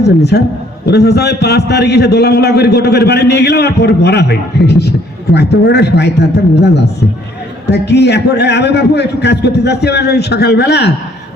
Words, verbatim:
sir ওরে চাচা ওই পাঁচ তারিখে সে দোলামোলা করে গোটো করে বাড়ি নিয়ে গেলাম আর পরে ভরা হয় কত বড় শয়তান তা বোঝা যাচ্ছে তা কি এখন আমি বাপু একটু কাজ করতে যাচ্ছি সকালবেলা